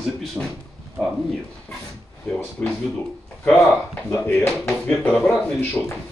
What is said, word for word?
Записано. А, ну нет. Я воспроизведу. К на R, вот вектор обратной решетки.